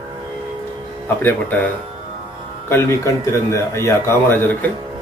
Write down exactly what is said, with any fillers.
அப்படியாப்பட்ட கல்வி கண் திறந்த ஐயா காமராஜருக்கு